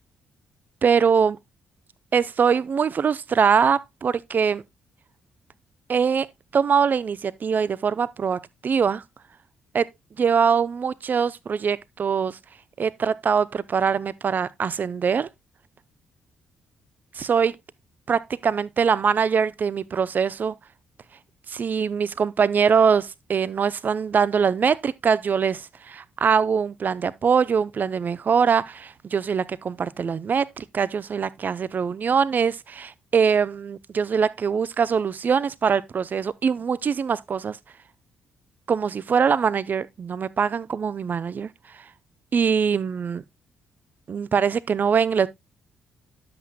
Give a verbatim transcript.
pero estoy muy frustrada porque he tomado la iniciativa y de forma proactiva he llevado muchos proyectos, he tratado de prepararme para ascender. Soy prácticamente la manager de mi proceso. Si mis compañeros eh, no están dando las métricas, yo les hago un plan de apoyo, un plan de mejora. Yo soy la que comparte las métricas, yo soy la que hace reuniones, em, yo soy la que busca soluciones para el proceso y muchísimas cosas. Como si fuera la manager, no me pagan como mi manager y mm, parece que no ven.